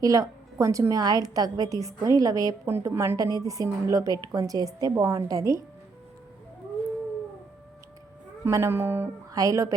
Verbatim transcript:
ఇలా కొంచెం ఆయిల్ తక్కువే తీసుకొని ఇలా వేపుకుంటూ మంట అనేది సిమ్లో పెట్టుకొని చేస్తే బాగుంటుంది. మనము హైలో